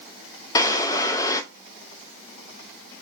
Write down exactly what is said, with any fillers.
(no speech)